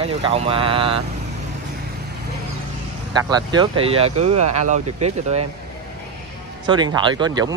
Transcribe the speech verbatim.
Có nhu cầu mà đặt lịch trước thì cứ alo trực tiếp cho tụi em. Số điện thoại của anh Dũng